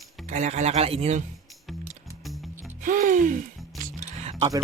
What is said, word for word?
ใกล้แล้วใกล้แล้วใกล้แล้วอีกนิดนึงเอาเป็น